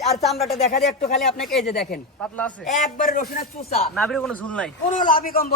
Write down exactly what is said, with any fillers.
আর চামড়াটা দেখা যায় একটু খালি আপনাকে, এই যে দেখেন পাতলা আছে একবারে রসুনের চুষা, নাভির কোনো ঝুল নাই, কোনো লাভই কম।